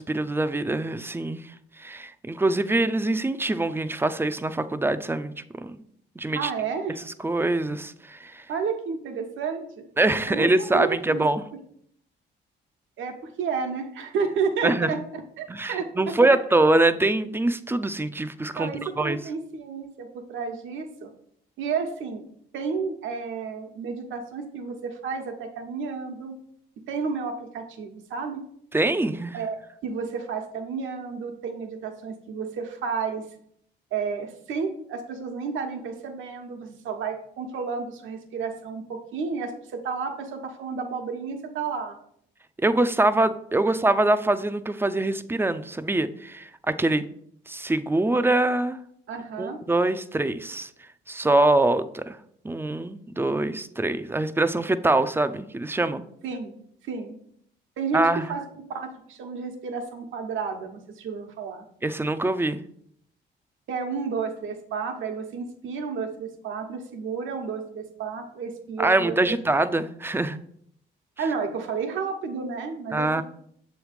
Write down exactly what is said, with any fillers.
período da vida, assim. Inclusive, eles incentivam que a gente faça isso na faculdade, sabe? Tipo, de Ah, meditar, é? essas coisas. Olha que interessante. Eles sabem que é bom. É porque é, né? Não foi à toa, né? Tem, tem estudos científicos que Não, isso comprovam tem, isso. tem ciência por trás disso. E assim, tem é, meditações que você faz até caminhando, e tem no meu aplicativo, sabe? Tem? Que você faz caminhando, tem meditações que você faz é, sem as pessoas nem estarem percebendo, você só vai controlando sua respiração um pouquinho, e você está lá, a pessoa está falando da abobrinha e você está lá. Eu gostava, eu gostava da fazendo o que eu fazia respirando, sabia? Aquele segura, um, Aham. dois, três. Solta. Um, dois, três. A respiração fetal, sabe? Que eles chamam. Sim, sim. Tem gente que Ah, faz com quatro, que chama de respiração quadrada, não sei se você já ouviu falar. esse eu nunca ouvi. Que é um, dois, três, quatro, aí você inspira, um, dois, três, quatro, segura, um, dois, três, quatro, Ah, expira, é um, muito dois, três, quatro. agitada. Ah, não, é que eu falei rápido, né? Mas assim, Ah.